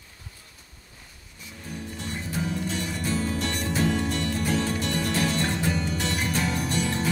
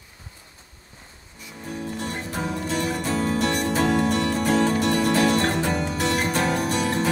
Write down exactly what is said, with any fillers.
(no speech)